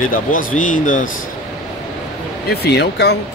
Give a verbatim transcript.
Dá boas-vindas. Enfim, é o carro